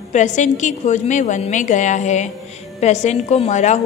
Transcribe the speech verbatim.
प्रसन्न की खोज में वन में गया है। प्रसन्न को मरा